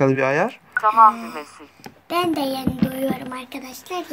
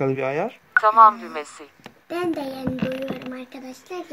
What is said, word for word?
bir ayar. Tamam düğmesi. Ben de yeni duyuyorum arkadaşlar.